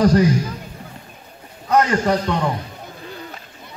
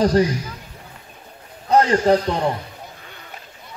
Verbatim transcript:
Ahí está el toro.